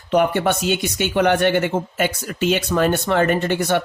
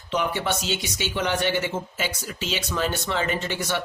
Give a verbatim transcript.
तो आपके पास ये किसके इक्वल आ जाएगा, देखो एक्स टी एक्स माइनस में आइडेंटिटी के साथ